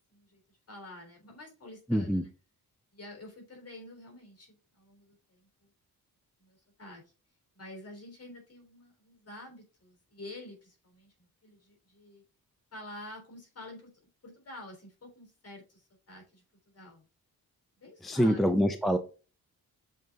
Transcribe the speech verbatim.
um jeito de falar, né, ma mais paulistana, Uhum. né. E a eu fui perdendo realmente, ao longo do tempo, o meu sotaque. Mas a gente ainda tem alguma uns hábitos, e ele principalmente, meu filho, de de falar como se fala em Portu Portugal, assim, ficou com um certo sotaque de Portugal, bem Sim, pra suave, algumas assim. pala